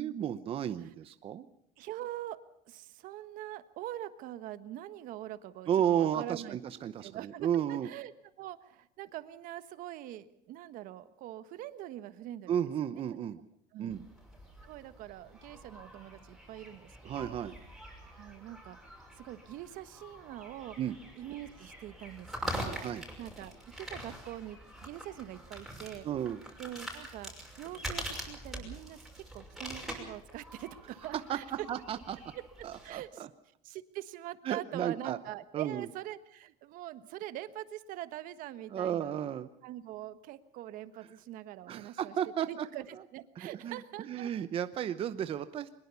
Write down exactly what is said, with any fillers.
もないんですか？いや、そんなおおらかが何がおおらかがちょっと分うんうん、あ、からないんです確かに確かにけど、確かに。うんうん。でも、なんかみんなすごい、なんだろう、こうフレンドリーはフレンドうんうんリーですよね、とても。うんうん。うん。うん。すごいだからギリシャのお友達いっぱいいるんですけど、はいはい。はい、なんかすごいギリシャ神話をうん。イメージしていたんですけど、はい。なんか行ってた学校にギリシャ人がいっぱいいて、うん。で、なんかよくよく聞いたらみんな結構汚い言葉を使ったりとか。し知ってしまった後なんか、はなんか、ええ、うん。それ、もうそれ連発したらダメじゃんみうたいなんうん。単語を結構連発しながらお話をしてたりとかですね。やっぱりどうでしょう、私